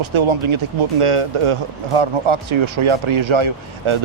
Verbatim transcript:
В Лондоні таку гарну акцію, що я приїжджаю